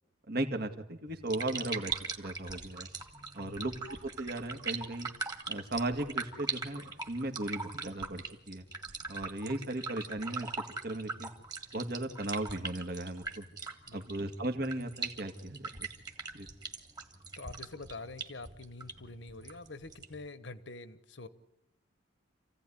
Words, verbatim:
नहीं करना चाहते क्योंकि स्वभाव मेरा बड़ा चिड़चिड़ा-सा हो गया है और लुप्त होते जा रहा है कहीं न कहीं अ, सामाजिक रिश्ते जो हैं उनमें दूरी बहुत ज़्यादा बढ़ चुकी है और यही सारी परेशानियाँ हैं इसके चक्कर में देखिए बहुत ज़्यादा तनाव भी होने लगा है मुझको। अब समझ में नहीं आता है क्या किया जाए ऐसे? जी। तो आप जैसे बता रहे हैं कि आपकी नींद पूरी नहीं हो रही है, आप वैसे कितने घंटे सो